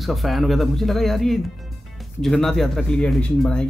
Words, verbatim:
उसका फ़ैन हो गया था। मुझे लगा यार ये जगन्नाथ यात्रा के लिए एडिशन बनाई